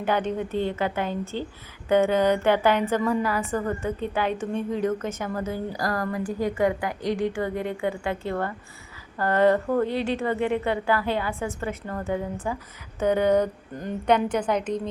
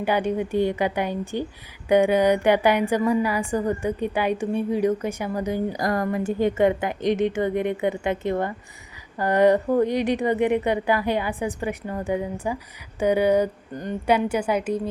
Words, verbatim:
आली होती एका ताईंची, तर त्या ताईंचं म्हणणं असं होतं की ताई तुम्ही व्हिडिओ कशामधून म्हणजे हे करता, एडिट वगैरे करता किंवा हो एडिट वगैरे करता आहे, असाच प्रश्न होता त्यांचा. तर त्यांच्यासाठी मी